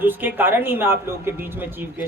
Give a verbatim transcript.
उसके कारण ही मैं आप लोगों के बीच में चीफ गेस्ट